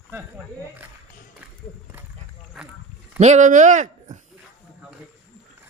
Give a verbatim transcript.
เมฆเลยเมฆ